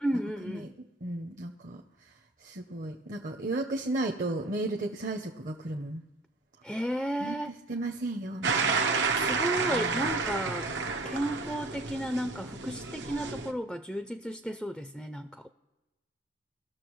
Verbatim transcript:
うんうんなんかね、うん、なんかすごいなんか予約しないとメールで催促が来るもん。へえ。してませんよ。すごいなんか健康的ななんか福祉的なところが充実してそうですね。なんか